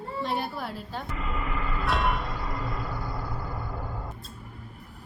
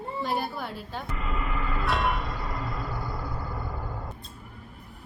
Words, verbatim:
മര്യാദക്ക് പാടിട്ടാ.